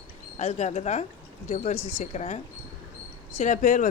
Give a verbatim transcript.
அதுக்காக தான் ஜவ்வரிசி சேர்க்குறேன். சில பேர்